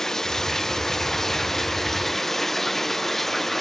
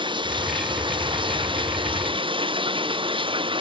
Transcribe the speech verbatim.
(no speech)